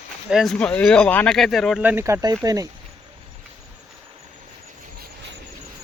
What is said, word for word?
ఇక వానకైతే రోడ్లన్నీ కట్ అయిపోయినాయి.